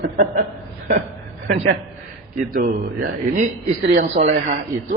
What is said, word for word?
Gitu ya. Ini istri yang solehah itu